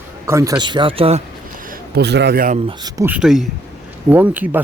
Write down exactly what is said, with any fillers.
końca świata. Pozdrawiam z pustej łąki